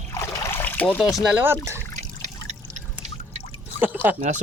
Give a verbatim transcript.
Putos na liwat.